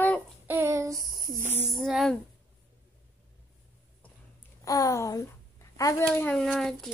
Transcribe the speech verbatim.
One is uh, um I really have no idea.